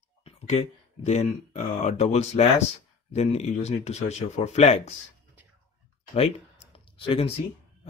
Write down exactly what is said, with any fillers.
okay, then uh, a double slash, then you just need to search for flags, right? So you can see